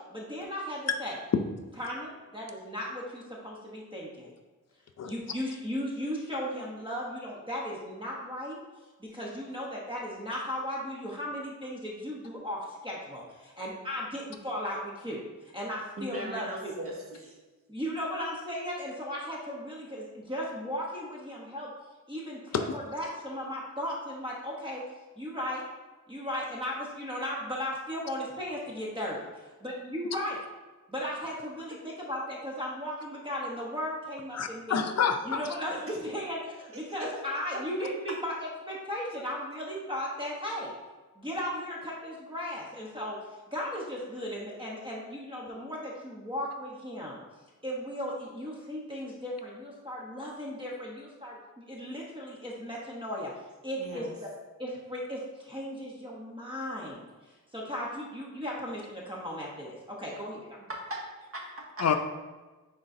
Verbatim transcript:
But then I had to say, Tanya, that is not what you're supposed to be thinking. You you you you show him love. You don't. That is not right, because you know that that is not how I do you. How many things did you do off schedule, and I didn't fall out with you, and I still love you. You know what I'm saying? And so I had to really, because just walking with him helped even temper back some of my thoughts, and like, okay, you right, you right, and I was, you know, and I, but I still want his pants to get dirty. But you right. But I had to really think about that, because I'm walking with God and the word came up in me. You know what I'm saying? Because I, you didn't meet my expectation. I really thought that, hey, get out here and cut this grass. And so God is just good. And, and, and you know, the more that you walk with him, it will, it, you'll see things different. You'll start loving different. You'll start, it literally is metanoia. It yes. is, it's, it changes your mind. So, Todd, you, you, you have permission to come home after this. Okay, go ahead. Uh,